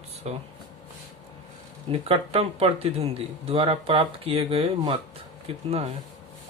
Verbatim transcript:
सौ निकटतम प्रतिद्वंदी द्वारा प्राप्त किए गए मत कितना है?